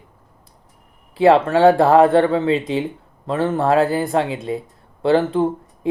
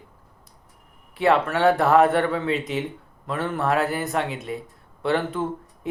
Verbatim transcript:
की आपणाला दहा हजार रुपये मिळतील म्हणून महाराजांनी सांगितले. परंतु